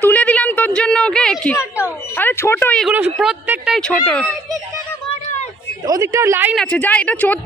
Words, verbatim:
তুলে দিলাম তোর জন্য ওকে কি আরে ছোট এগুলো প্রত্যেকটাই ছোট ওদিকটা লাইন আছে যা এটা